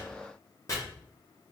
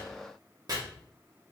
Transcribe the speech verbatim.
(no speech)